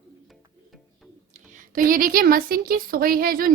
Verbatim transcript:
तो ये देखिए मशीन की सोई है जो